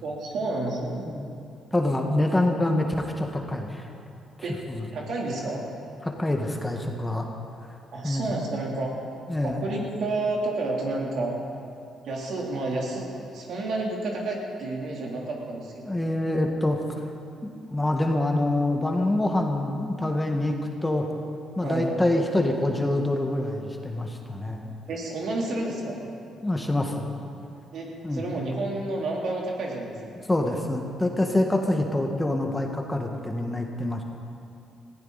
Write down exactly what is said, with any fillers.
ただ値段がめちゃくちゃ高い。え、高いですか？高いです、外食は。あ、そうなんですか。なんか、アフリカとかだとなんか、安、まあ安、そんなに物価高いっていうイメージはなかったんですけど。えーっと、まあでもあの、晩ご飯食べに行くと、まあ大は体ひとりごじゅうドルぐらいしてましたね。い。え、そんなにするんですか？まあします。え、それも日本の何倍も高いじゃないですか。そうです。大体生活費東京の倍かかるってみんな言ってました。